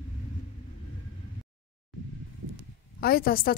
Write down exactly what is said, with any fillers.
Ai, tas tāds